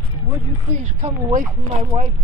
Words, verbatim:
Would you please come away from my wife?